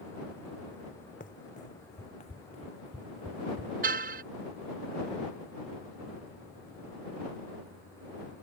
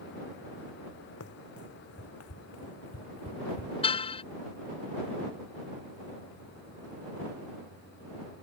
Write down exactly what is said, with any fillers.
(no speech)